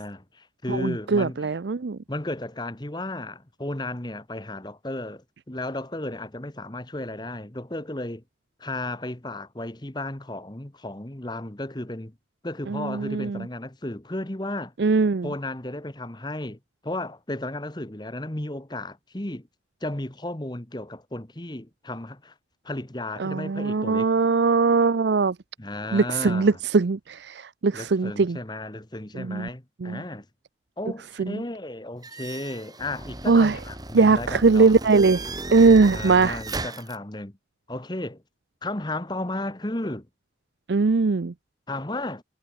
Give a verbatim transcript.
คืโอ้อยเกืมันอบแล้วอืมมันเกิดจากการที่ว่าโคนันเนี่ยไปหาด็อกเตอร์แล้วด็อกเตอร์เนี่ยอาจจะไม่สามารถช่วยอะไรได้ด็อกเตอร์ก็เลยพาไปฝากไว้ที่บ้านของของรันก็คือเป็นก็คืออืพ่อก็คือที่เป็นสำนักงานมนักสืบเพื่อที่ว่าอืมโคนันจะได้ไปทำให้เพราะว่าเป็นสำนักงานนักสืบอยู่แล้วดังนั้นมีโอกาสที่จะมีข้อมูลเกี่ยวกับคนที่ทำผลิตยาอ๋ที่ทำให้พระเอกตัวอเล็กอ่ลึกซึ้งาลึกซึ้งลึกลึกซึ้งจริงซึ้งใช่ไหมลึกซึ้งอืใช่ไหมมอือ่ามโอเคลึกซึ้งโอเคอ่ะอีกสักโอ้ยคำถามหนึ่งยากแล้วกันขึ้นเนาะ เรื่อยๆเลยเอออ่ามาอีกสักคำถามหนึ่งโอเคคำถามต่อมาคืออืมถามว่า